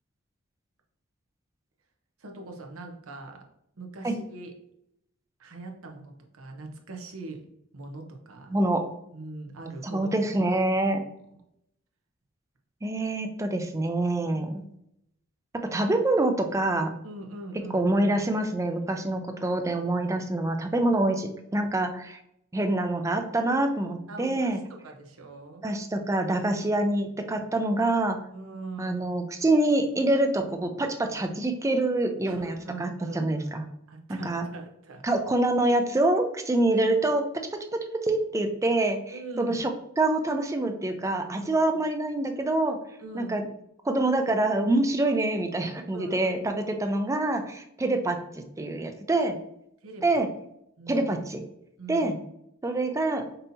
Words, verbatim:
さとこさん、なんかはい。昔流行ったものとか懐かしいものとか、もの、うん、ある子そうです供の頃の。ね。えーっとですね。やっぱ食べ物とかうんうんう結構ん。思い出しますね。昔のことで思い出すのは食べ物美味しい。なんか変なのがあったなと思っあ、お菓て、子とかでしょ？お菓子とか駄菓子屋に行って買ったのが、うん。あの、口に入れるとこうパチパチ弾けるようなやつとかあったじゃないですか。あったあっなんか、たあった。か粉のやつを口に入れるとパチパチパチパチって言って、うそのん食感を楽しむっていうか、味はあんまりないんだけど、なんかうん子供だから面白いね、みたいな感じでうん。食べてたのが、テレパッチっていうやつで、テレパ。で、テレパうんチ。で、うんそれが